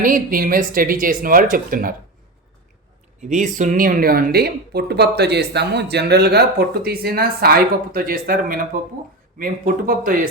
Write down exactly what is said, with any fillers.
అని దీని మీద స్టడీ చేసిన వాళ్ళు చెప్తున్నారు. ఇది సున్ని ఉండేవండి, పొట్టుపప్పుతో చేస్తాము. జనరల్గా పొట్టు తీసిన సాయిపప్పుతో చేస్తారు, మినపప్పు. మేము పొట్టుపప్పుతో చేస్తాము.